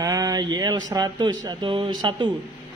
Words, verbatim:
Y L seratus atau satu.